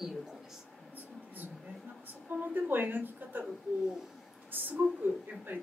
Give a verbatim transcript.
有効です。そうですよね。なんかそこのでも描き方がこうすごくやっぱり